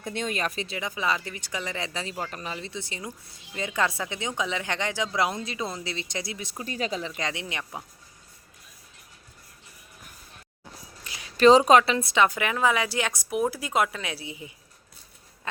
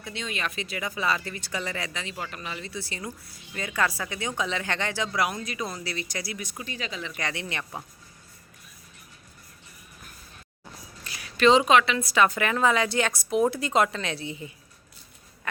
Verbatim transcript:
ਸਕਦੇ ਹੋ ਜਾਂ फिर ਜਿਹੜਾ ਫਲਾਰ ਦੇ ਵਿੱਚ ਕਲਰ ਹੈ ਇੱਦਾਂ ਦੀ ਬੋਟਮ ਨਾਲ ਵੀ ਤੁਸੀਂ ਇਹਨੂੰ ਵੇਅਰ ਕਰ ਸਕਦੇ ਹੋ। ਕਲਰ ਹੈਗਾ ਇਹ ਜਾਂ ਬਰਾਊਨ ਜੀ ਟੋਨ ਦੇ ਵਿੱਚ ਹੈ ਜੀ, ਬਿਸਕੁਟੀ ਜਿਹਾ ਕਲਰ ਕਹਿ ਦਿੰਦੇ ਆਪਾਂ। प्योर कॉटन स्टफ रहने वाला है जी, एक्सपोर्ट दी कॉटन है जी। ये